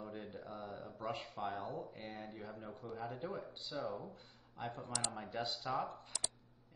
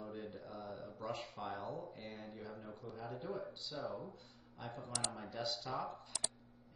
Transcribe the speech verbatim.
downloaded uh, a brush file and you have no clue how to do it. So I put mine on my desktop.